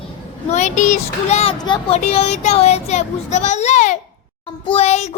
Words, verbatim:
নয়টি স্কুলে আজকে প্রতিযোগিতা হয়েছে, বুঝতে পারলে?